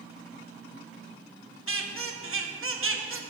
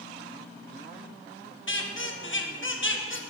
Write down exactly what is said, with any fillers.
(no speech)